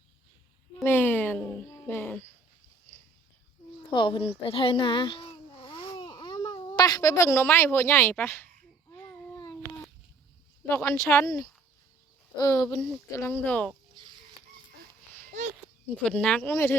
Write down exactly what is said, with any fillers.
แม่นแม่นพ่อเพิ่นไปไถนาไปไปเบิ่งหน่อไม้โพใหญ่ปะดอกอัญชันเออเป็นกำลังดอกผลนักไม่ถือ